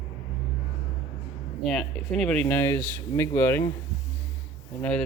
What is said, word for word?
Now, if anybody knows M I G welding, they know that